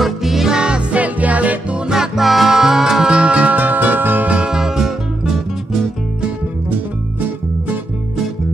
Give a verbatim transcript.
cortinas el día de tu natal.